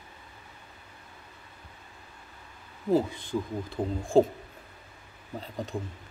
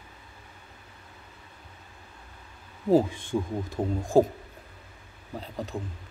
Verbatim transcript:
Ui, xù thùng nó khủng. Mẹ con thùng.